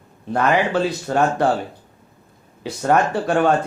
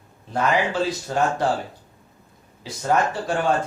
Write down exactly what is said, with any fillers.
નારાયણ બલિ શ્રાદ્ધ આવે, એ શ્રાદ્ધ કરવાથી